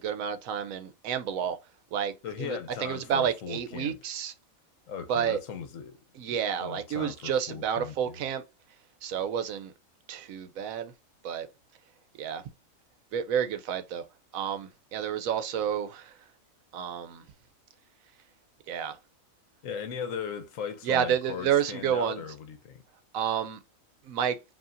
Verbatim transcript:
good amount of time in Ambalal. Like, so I think it was about like eight camp. weeks. Okay, but that's almost it. Yeah, like it was just about camp. a full camp, so it wasn't too bad. But yeah, very, very good fight though. Um, yeah, there was also, um, yeah. Yeah. Any other fights? Yeah, there, there were some good ones. Or what do you think? Um, Mike